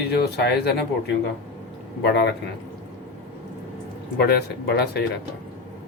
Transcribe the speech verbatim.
जो साइज़ है ना पोटियों का बड़ा रखना है, बड़े से बड़ा सही रहता है।